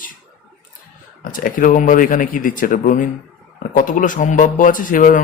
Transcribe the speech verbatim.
আচ্ছা, একই রকম ভাবে এখানে কি দিচ্ছে, এটা ব্রোমিন, কতগুলো সম্ভাব্য আছে সেভাবে